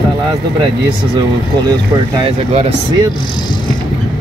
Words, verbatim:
Tá lá as dobradiças, eu colei os portais agora cedo.